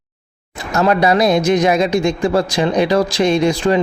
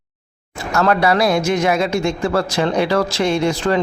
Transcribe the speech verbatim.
আমার ডানে যে জায়গাটি দেখতে পাচ্ছেন এটা হচ্ছে এই রেস্টুরেন্ট